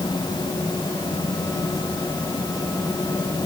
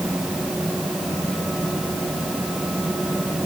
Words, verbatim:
(no speech)